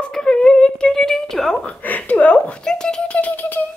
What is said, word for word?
Aufgeregt. Du auch? Du auch?